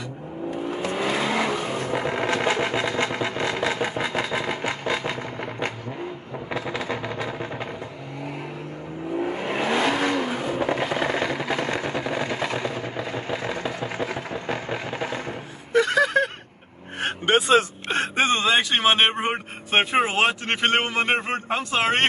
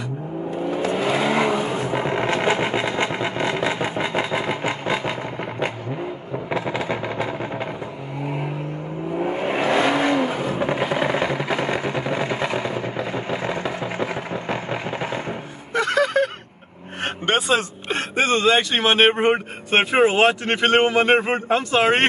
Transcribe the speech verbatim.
This is this is actually my neighborhood, so if you're watching, if you live in my neighborhood, I'm sorry.